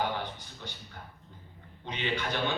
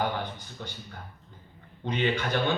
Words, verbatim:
나아갈 수 있을 것입니다. 우리의 가정은